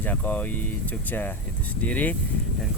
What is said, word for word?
Jokowi Jogja itu sendiri. Dan